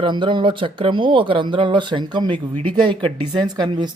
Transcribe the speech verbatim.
రంధ్రంలో చక్రము, ఒక రంధ్రంలో శంఖం మీకు విడిగా ఇక్కడ డిజైన్స్ కనిపిస్తాయి.